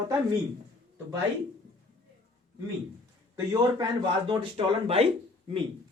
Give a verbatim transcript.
होता है मी, तो बाई मी, तो your pen was not stolen by me.